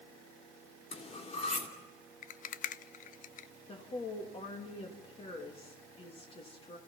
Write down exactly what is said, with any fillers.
The whole army of Paris is destructive.